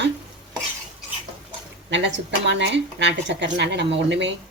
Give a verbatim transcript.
நல்லா சுத்தமான நாட்டு சக்கரைனால நம்ம ஒன்றுமே